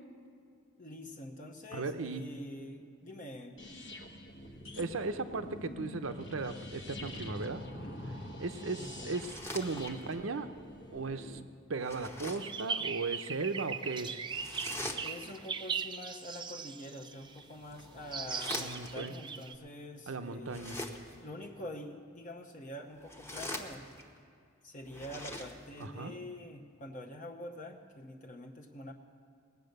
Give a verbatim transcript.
Listo, entonces, A ver, y eh, dime. esa, esa parte que tú dices, la ruta de la eterna primavera, ¿es, es, es como montaña o es pegada a la costa o es selva o qué es? Es un poco así más a la cordillera, o sea, un poco más a la, a la montaña, entonces... A la montaña. Eh, lo único ahí, digamos, sería un poco plano, sería la parte Ajá. de cuando vayas a Bogotá, que literalmente es como una